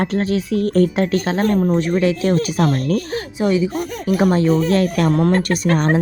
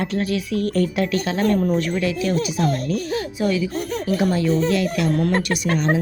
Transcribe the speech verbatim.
అట్లా చేసి eight thirty కల్లా మేము నూజివీడు అయితే వచ్చేసామండి. సో ఇదిగో ఇంకా మా యోగి అయితే అమ్మమ్మని చూసిన ఆనందం